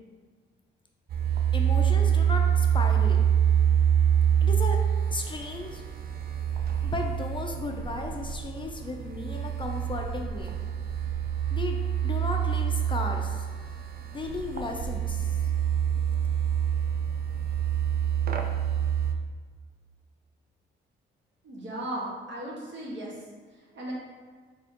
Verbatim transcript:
Emotions do not spiral. It is a strange, but those goodbyes stays with me in a comforting way. They do not leave scars. They leave lessons. Yeah, I would say yes. And